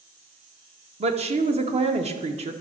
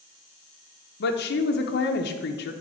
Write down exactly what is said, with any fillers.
But she was a clannish creature.